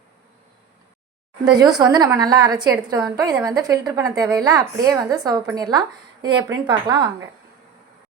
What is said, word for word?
இந்த ஜூஸ் வந்து நம்ம நல்லா அரைச்சி எடுத்துகிட்டு வந்துட்டோம். இதை வந்து ஃபில்ட்ரு பண்ண தேவையில்லை, அப்படியே வந்து சர்வ் பண்ணிடலாம். இது எப்படின்னு பார்க்கலாம் வாங்க.